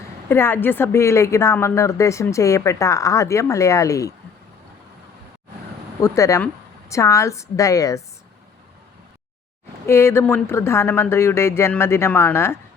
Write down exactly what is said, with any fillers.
രാജ്യസഭയിലേക്ക് നാമനിർദ്ദേശം ചെയ്യപ്പെട്ട ആദ്യ മലയാളി? ഉത്തരം ചാൾസ് ഡയസ്. ഏത് മുൻ പ്രധാനമന്ത്രിയുടെ ജന്മദിനമാണ്